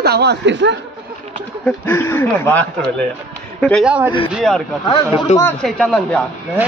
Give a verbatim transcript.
Tawa sih. बात बोले क्या भाई जी यार का तो बात से चलन यार